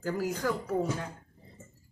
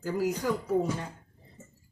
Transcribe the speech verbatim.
จะมีเครื่องปรุงนะ